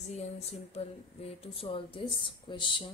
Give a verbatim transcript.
Easy and simple way to solve this question.